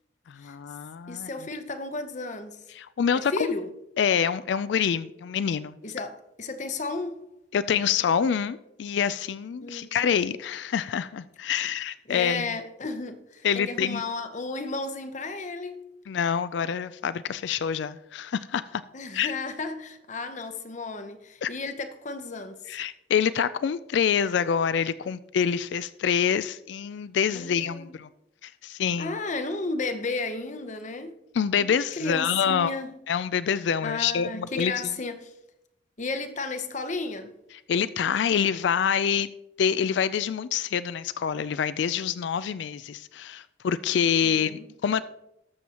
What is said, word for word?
E seu Ai. filho tá com quantos anos? O meu É tá com. filho? É, é um, é um guri, é um menino. E você, e você tem só um? Eu tenho só um e assim Hum. ficarei. É, É. Tem ele que arrumar tem. uma- um irmãozinho pra ele. Não, agora a fábrica fechou já. Ah, não, Simone. E ele tá com quantos anos? Ele tá com três agora. Ele, com, ele fez três em Hum. dezembro. Sim, Ah, é um bebê ainda, né? um Que bebezão. criancinha. É um bebezão, eu Ah, chamo que ele de. gracinha. E ele tá na escolinha? Ele tá, ele vai, de- ele vai desde muito cedo na escola. Ele vai desde os nove meses, porque Hum. como